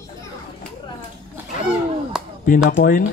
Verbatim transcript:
Pindah poin.